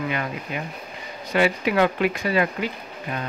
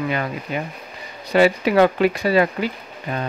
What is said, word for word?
gitu ya. Setelah itu tinggal klik saja, klik. Nah,